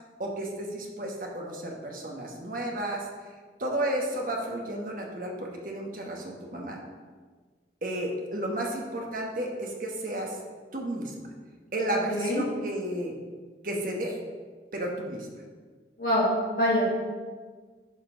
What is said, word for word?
o que estés dispuesta a conocer personas nuevas. Todo eso va fluyendo natural porque tiene mucha razón tu mamá. Eh, lo más importante es que seas tú misma, en la versión que, que se dé, pero tú misma. Wow, vaya.